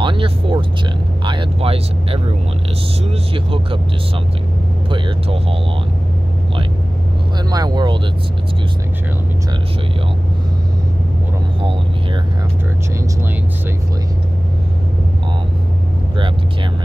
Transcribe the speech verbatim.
On your fourth gen, I advise everyone, as soon as you hook up to something, put your tow haul on. Like, in my world, it's it's goosenecks. Here, let me try to show y'all what I'm hauling here after I change lanes safely. Um, grab the camera.